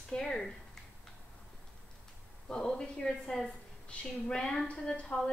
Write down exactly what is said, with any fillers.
scared. Well, over here it says, she ran to the tallest